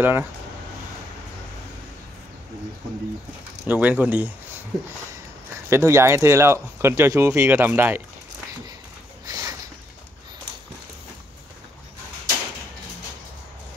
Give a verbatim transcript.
แล้วนะคนดียกเว้นคนดีเป็นทุกอย่างให้เธอแล้วคนเจ้าชู้พี่ก็ทำได้